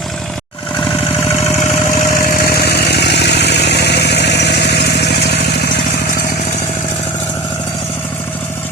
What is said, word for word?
(no speech)